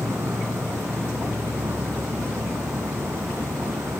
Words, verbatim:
(no speech)